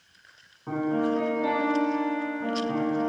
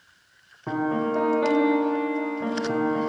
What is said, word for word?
(no speech)